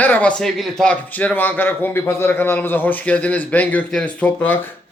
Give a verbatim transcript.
Merhaba sevgili takipçilerim, Ankara Kombi Pazarı kanalımıza hoş geldiniz. Ben Gökdeniz Toprak.